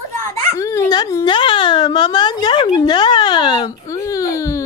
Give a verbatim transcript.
Nom nom, maman, nom nom.